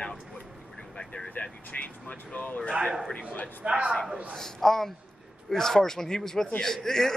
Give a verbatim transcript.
Now, what we're doing back there, is that, have you changed much at all, or is it pretty much pretty seamless? Um, as far as when he was with us, yeah. it,